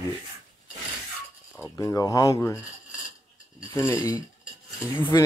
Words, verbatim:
get. Oh, Bingo hungry. You finna eat. You finna